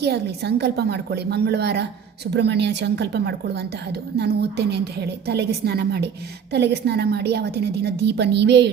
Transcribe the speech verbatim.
ಆಗಲಿ ಸಂಕಲ್ಪ ಮಾಡ್ಕೊಳ್ಳಿ, ಮಂಗಳವಾರ ಸುಬ್ರಹ್ಮಣ್ಯ ಸಂಕಲ್ಪ ಮಾಡ್ಕೊಳ್ಳುವಂತಹದ್ದು, ನಾನು ಓದ್ತೇನೆ ಅಂತ ಹೇಳಿ ತಲೆಗೆ ಸ್ನಾನ ಮಾಡಿ ತಲೆಗೆ ಸ್ನಾನ ಮಾಡಿ ಆವತ್ತಿನ ದಿನ ದೀಪ ನೀವೇ